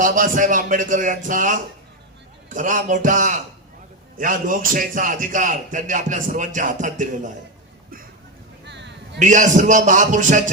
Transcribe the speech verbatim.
बाबासाहेब आंबेडकर यांचा खरा मोठा या लोकशाहीचा अधिकार त्यांनी आपल्या सर्वांच्या हातात दिलेला आहे. मी या सर्व महापुरुषांच्या